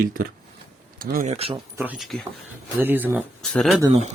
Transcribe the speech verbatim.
фільтр. Ну, якщо трошечки заліземо всередину,